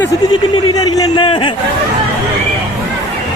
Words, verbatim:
சுத்தி சுத்தி நின்றுட்டு இருக்கீங்க என்ன?